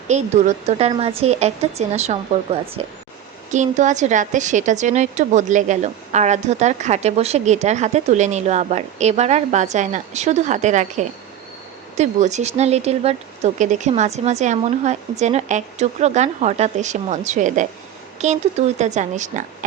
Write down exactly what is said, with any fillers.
এই দূরত্বটার মাঝে একটা চেনা সম্পর্ক আছে। কিন্তু আজ রাতে সেটা যেন একটু বদলে গেল। আরাধ্য তার খাটে বসে গিটার হাতে তুলে নিল আবার। এবার আর বাজায় না, শুধু হাতে রাখে। তুই বুঝিস না লিটল বার্ড, তোকে দেখে মাঝে মাঝে এমন হয় যেন এক টুকরো গান হঠাৎ এসে মন ছুঁয়ে দেয়। কিন্তু তুই তা জানিস না।